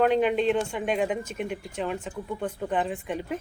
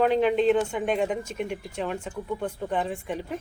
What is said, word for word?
Morning అండి. ఈరోజు Sunday కదండి చికెన్ తెప్పించామండి. సక్క ఉప్పు పసుపు కారం వేసి కలిపి